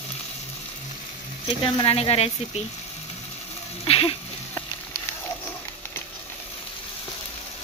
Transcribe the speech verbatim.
Chicken बनाने का recipe.